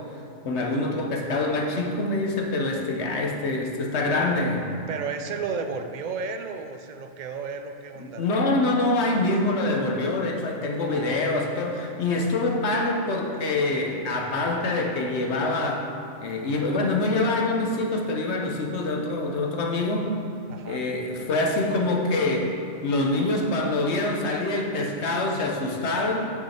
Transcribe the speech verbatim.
con algún otro pescado más chico, me dice, pero este ya, este, este está grande. ¿Pero ese lo devolvió él o se lo quedó él o qué onda? No, no, no, ahí mismo lo devolvió, de hecho ahí tengo videos, todo. Y estuvo padre porque aparte de que llevaba, eh, y bueno, no llevaba yo a mis hijos, pero iba a los hijos de otro, de otro amigo, eh, fue así como que los niños cuando vieron salir el pescado se asustaron